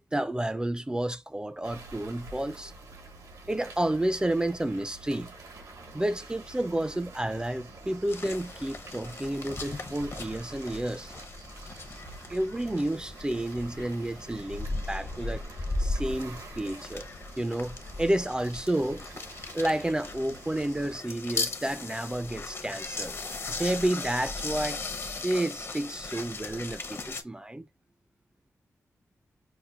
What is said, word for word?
the werewolf was caught or proven false. It always remains a mystery, which keeps the gossip alive. People can keep talking about it for years and years. Every new strange incident gets linked back to that same creature. You know, it is also like an open-ended series that never gets cancelled. Maybe that's why it sticks so well in the people's mind.